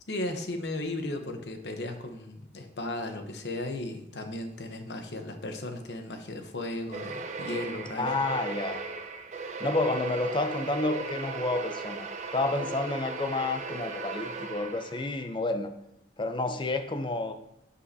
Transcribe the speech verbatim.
Sí, es así medio híbrido porque peleas con espada, lo que sea, y también tenés magia. Las personas tienen magia de fuego, de hielo, rayo. Ah, ya. No, pues cuando me lo estabas contando, que no he jugado Persona. Estaba pensando en algo más como apocalíptico, algo así, moderno. Pero no, si es como